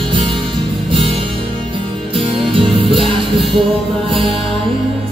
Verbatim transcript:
Flash before my eyes.